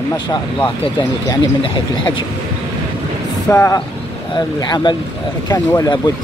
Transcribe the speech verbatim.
ما شاء الله كذلك يعني من ناحية الحجم، فالعمل كان ولا بد